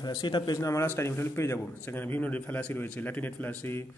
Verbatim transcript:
সেটা পেজ না আমরা স্টাডি মেটেরিয়াল পেয়ে যাবো। সেখানে বিভিন্ন ফ্যালাসি রয়েছে, ল্যাটিনেট ফ্যালাসি,